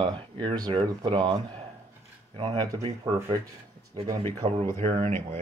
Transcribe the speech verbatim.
uh, ears there to put on. You don't have to be perfect. They're going to be covered with hair anyway.